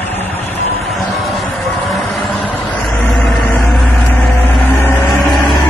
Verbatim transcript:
(no speech)